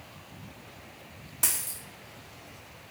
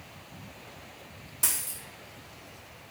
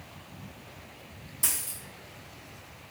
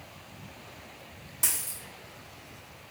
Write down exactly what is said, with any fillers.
(no speech)